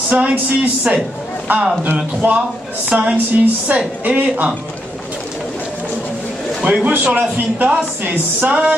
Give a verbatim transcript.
cinq, six, sept. un, deux, trois, cinq, six, sept. Et un. Voyez-vous, sur la finta, c'est cinq.